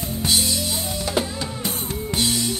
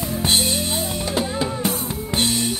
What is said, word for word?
(no speech)